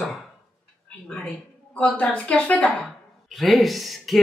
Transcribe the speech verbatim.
Ai, mare, conta'ns què has fet ara. Res, que